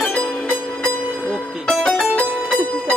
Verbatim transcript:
okay